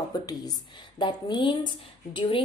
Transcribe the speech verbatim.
properties. That means during